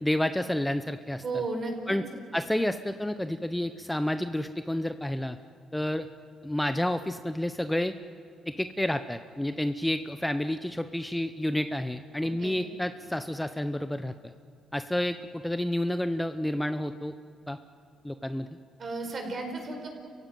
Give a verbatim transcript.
देवाच्या सल्ल्यांसारखे असतात. हो, पण नक्कीच. असंही असतं का ना कधी-कधी एक सामाजिक दृष्टिकोन जर पाहिला, तर माझ्या ऑफिसमधले सगळे एक-एकटे राहतायत. म्हणजे त्यांची एक फॅमिलीची छोटीशी युनिट आहे आणि मी ओके. एकटाच सासू-सासऱ्यांबरोबर राहतोय. असं एक कुठेतरी न्यूनगंड निर्माण होतो का लोकांमध्ये? अ, सगळ्यांचंच होतं